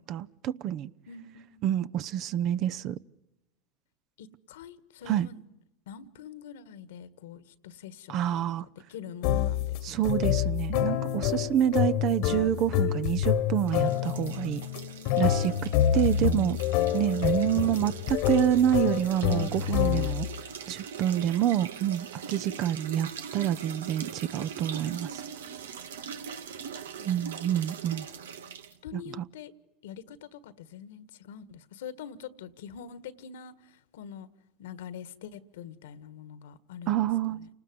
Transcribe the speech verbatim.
た特に、うん、おすすめです。一回それは何分ぐらいでこう一セッションできるものなんですか？そうですね。なんかおすすめだいたいじゅうごふんかにじゅっぷんはやった方がいいらしくて、でもね、何も全くやらないよりはもうごふんでもじゅっぷんでも、うん、空き時間にやったら全然違うと思います。うんうんうん。人によってやり方とかって全然違うんですか？それともちょっと基本的なこの流れステップみたいなものがあるんですかね？